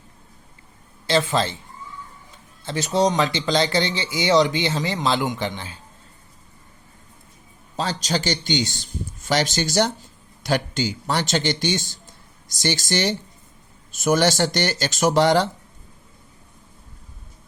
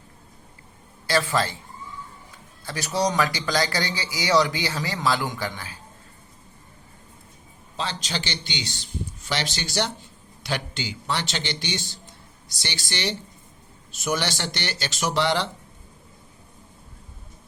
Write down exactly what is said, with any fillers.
F I. अब इसको multiply करेंगे, ए और बी हमें मालूम करना है। पाँच छः के तीस, फाइव सिक्स जा थर्टी, पाँच छः के तीस, सिक्स से सोलह सते एक सौ बारह,